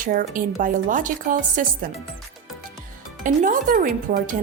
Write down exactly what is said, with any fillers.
in biological systems. Another important